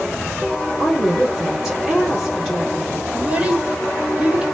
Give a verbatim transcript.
I will look for that to ask, ejaculated Freddie. "You